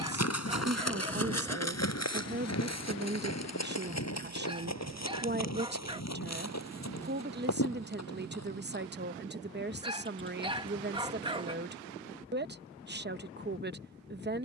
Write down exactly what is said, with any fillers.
also, I heard what's the wind impression of percussion, why it would enter. Colbert listened intently to the recital and to the barrister's summary of the events that followed. "Do it!" shouted Colbert. Then